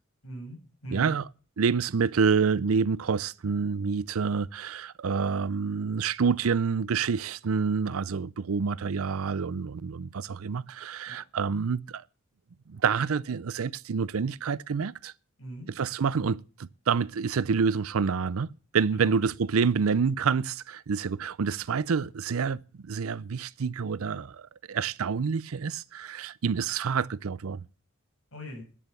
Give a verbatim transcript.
Mhm, mhm. Ja, Lebensmittel, Nebenkosten, Miete, ähm, Studiengeschichten, also Büromaterial und und und was auch immer. Ähm, da da hat er die selbst die Notwendigkeit gemerkt, Mhm. etwas zu machen und d damit ist ja die Lösung schon nah, ne? Wenn wenn du das Problem benennen kannst, ist es ja gut. Und das zweite sehr, sehr Wichtige oder Erstaunliche ist, ihm ist das Fahrrad geklaut worden. Oh je.